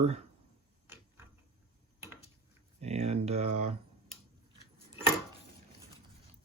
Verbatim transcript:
and uh,